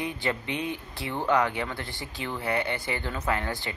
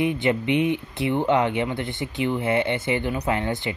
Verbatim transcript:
जब भी क्यू आ गया, मतलब जैसे क्यू है, ऐसे दोनों फाइनल स्टेट